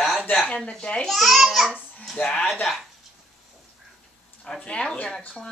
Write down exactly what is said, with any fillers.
Dada. And the date Dada. is... Dada. Now we're going to climb.